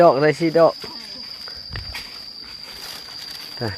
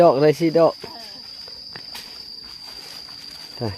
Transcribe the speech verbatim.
ดอกได้สี่ดอก